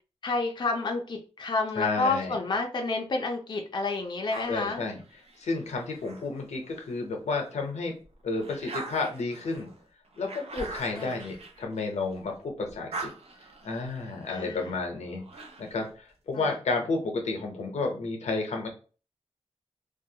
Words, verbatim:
ไทยคำ อังกฤษคใชำ แล้วก็ส่วน่ มากจะเน้นเป็นอังกฤษ อะไรอย่างงี้เลยไหมใคะ? ช่ ๆ ซึ่งคำที่ผมพูดเมื่อกี้ ก็คือแบบว่าทำให้ เอ่อ ประสิทธิภาพดีขึ้น เราก็พูดไทยได้นี่ ทำไมเรามาพูดภาษาอังกฤษ อา อะไรประมาณนี้นะครับ เพราะว่าการพูดปกติของผมก็มีไทยคำ อ